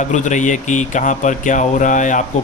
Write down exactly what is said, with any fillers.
जागरूक रहिए कि कहाँ पर क्या हो रहा है, आपको